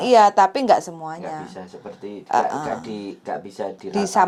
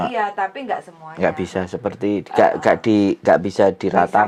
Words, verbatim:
Iya, tapi nggak semuanya. Nggak bisa seperti nggak uh, uh. di nggak bisa diratakan